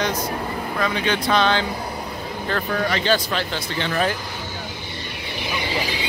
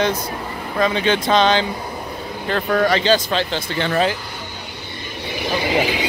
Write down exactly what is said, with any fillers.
We're having a good time here for, I guess, Fright Fest again, right? Oh, yeah.